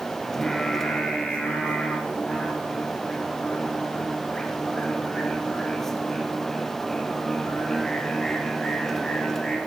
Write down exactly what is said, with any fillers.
(no speech)